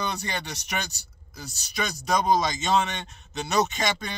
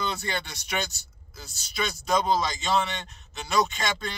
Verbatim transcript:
He had the stretch, stretch double like yawning, the no capping.